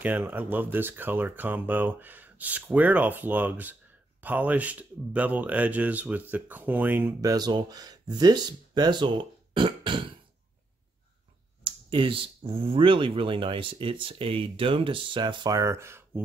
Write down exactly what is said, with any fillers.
Again, I love this color combo. Squared off lugs, polished beveled edges with the coin bezel. This bezel is really, really nice. It's a domed sapphire